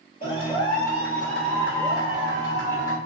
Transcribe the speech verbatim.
(no speech)